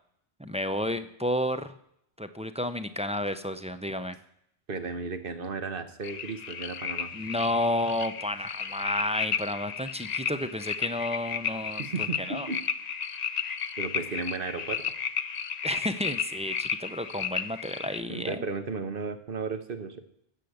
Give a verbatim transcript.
Me voy por República Dominicana, a ver, socio, dígame. Porque te mire que no era la C de Cristo, que era Panamá. No, Panamá, y Panamá es tan chiquito que pensé que no, no, pues que no. Pero pues tienen buen aeropuerto. Sí, chiquito, pero con buen material ahí, Entonces eh. pregúnteme una, una hora usted, socio.